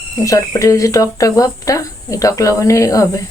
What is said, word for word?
চটপটির যে টক টক ভাবটা এই টক লবণে হবে।